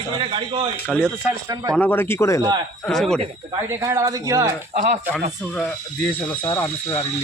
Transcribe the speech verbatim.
পানা করে কি করে এলো? কিসে করে? দিয়েছিল স্যার, আমি